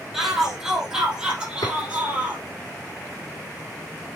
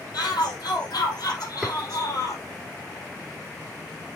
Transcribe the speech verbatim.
Ow, ow, ow, ow, ow, ow.